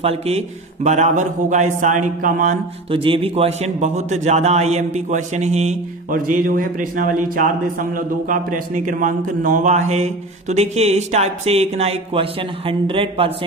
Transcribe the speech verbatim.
फल के बराबर होगा इस सारणिक का मान। तो जे भी क्वेश्चन बहुत ज्यादा आईएमपी क्वेश्चन है और जे जो है प्रश्नावली चार दशमलव दो का प्रश्न क्रमांक नौवा है। तो देखिए इस टाइप से एक ना एक क्वेश्चन हंड्रेड परसेंट